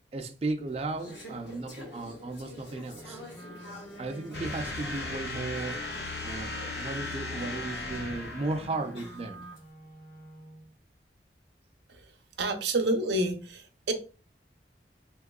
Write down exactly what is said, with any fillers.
speak loud and nothing, uh, almost nothing else. I think he has to be way more. Uh, what is the, what is the more hard with them? Absolutely. It